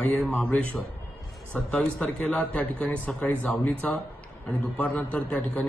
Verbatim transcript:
बाह्य महाबळेश्वर सत्तावीस तारखेला त्या ठिकाणी सकाळी जावलीचा आणि दुपारनंतर त्या ठिकाणी